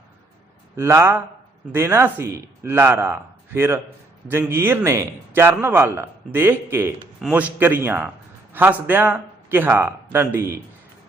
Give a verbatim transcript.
ਲਾ ਦੇਣਾ ਸੀ ਲਾਰਾ। ਫਿਰ ਜੰਗੀਰ ਨੇ ਚਰਨ ਵੱਲ ਦੇਖ ਕੇ ਮੁਸ਼ਕਰੀਆਂ ਹੱਸਦਿਆਂ ਕਿਹਾ, ਡੰਡੀ